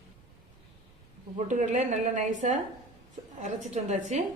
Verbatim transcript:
பொட்டுக்கடலை நல்லா நைஸா அரைச்சிட்டு வந்தாச்சு.